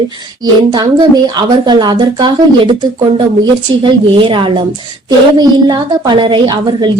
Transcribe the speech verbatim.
என் தங்கமே, அவர்கள் அதற்காக எடுத்துக்கொண்ட முயற்சிகள் ஏராளம். தேவையில்லாத பலரை அவர்கள்